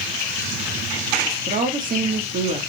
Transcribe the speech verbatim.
Pronto sem mistura.